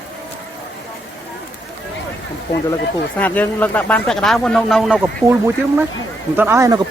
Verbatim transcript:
Pon từ là cáiปูsạt lên là đã ban cái đá nó nó nó cáiปูbùi chứ nó còn tao nói nó cái